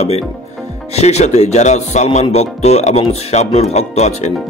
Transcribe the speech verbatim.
যাবে। সেই সাথে যারা সালমান ভক্ত এবং শাবনূর ভক্ত আছেন